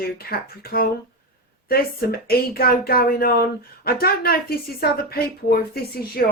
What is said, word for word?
Capricorn. There's some ego going on. I don't know if this is other people or if this is you.